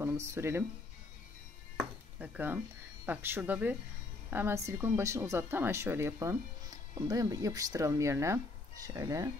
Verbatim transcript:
Silikonumuzu sürelim. Bakın. Bak şurada bir hemen silikon başını uzattı. Hemen şöyle yapın. Bunu da yapıştıralım yerine. Şöyle.